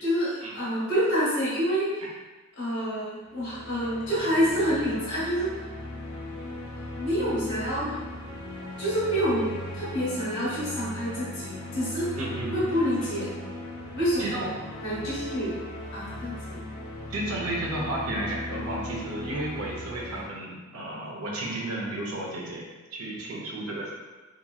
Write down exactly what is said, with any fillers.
就是嗯。呃，不用担心，因为呃，我呃，就还是很理智啊，就是没有想要就是没有特别想要去伤害自己，只是嗯嗯。会不理解为什其么还继续啊这样子。就针对这个话题来讲的话，其实因为我也是会常跟呃我亲近的人，比如说我姐姐去倾诉这个